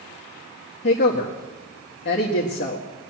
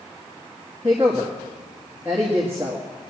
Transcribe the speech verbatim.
Take over. And he did so.